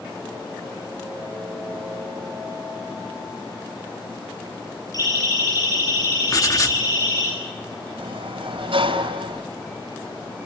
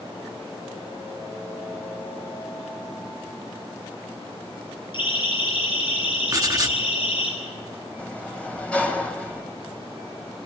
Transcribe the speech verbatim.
(no speech)